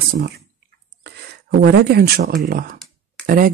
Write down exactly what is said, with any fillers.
أسمر. هو راجع إن شاء الله، راجع